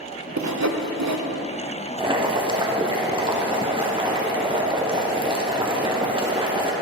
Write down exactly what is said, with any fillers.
(no speech)